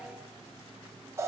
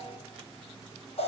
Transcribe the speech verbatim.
(no speech)